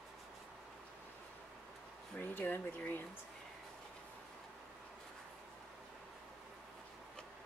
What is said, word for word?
What are you doing with your hands?